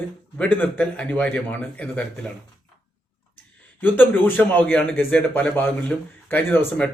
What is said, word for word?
വെടിനിർത്തൽ അനിവാര്യമാണ് എന്ന തരത്തിലാണ്. യുദ്ധം രൂക്ഷമാവുകയാണ് ഗസയുടെ പല ഭാഗങ്ങളിലും. കഴിഞ്ഞ ദിവസം